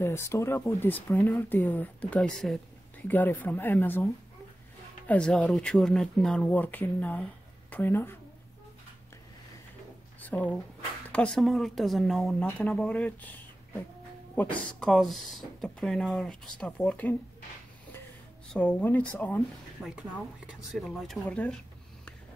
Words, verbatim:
The story about this printer, the, the guy said he got it from Amazon as a returned non-working uh, printer. So the customer doesn't know nothing about it, like what's caused the printer to stop working. So when it's on, like now, you can see the light over there.